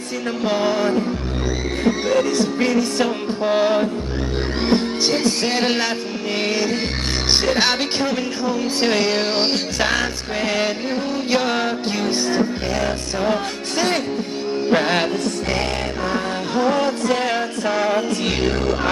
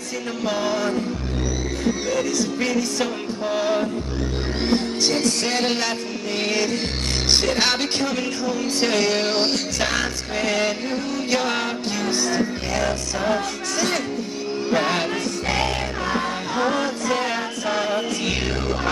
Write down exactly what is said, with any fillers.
In the morning, but it's really so important. Just said a lot from me. Said I'll be coming home to you. Times Square, New York used to feel so sick. Rather stay at my hotel, talk to you.